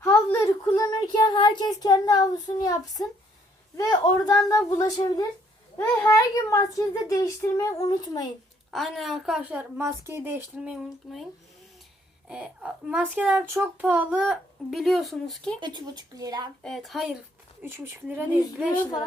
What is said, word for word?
havluları kullanırken herkes kendi havlusunu yapsın ve oradan da bulaşabilir. Ve her gün maskeyi de değiştirmeyi unutmayın. Aynen arkadaşlar, maskeyi değiştirmeyi unutmayın. E, maskeler çok pahalı biliyorsunuz ki. üç buçuk lira. Evet, hayır üç buçuk lira değil, beş lira.